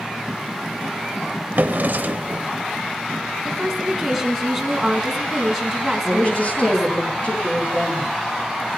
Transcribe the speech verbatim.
The first indications usually are a disinclination to rest. I wish to stay with a particular event.